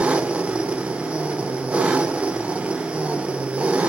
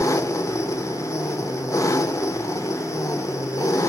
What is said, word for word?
(no speech)